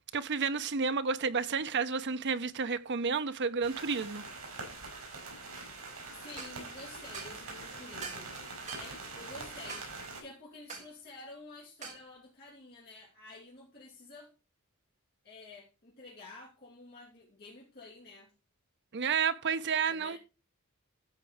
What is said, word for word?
Que eu fui ver no cinema, gostei bastante. Caso você não tenha visto, eu recomendo. Foi o Gran Turismo. Sim, gostei desse Gran Turismo. É, eu gostei. Que é porque eles trouxeram a história lá do carinha, né? Aí não precisa é, entregar como uma gameplay, né? É, pois é, não.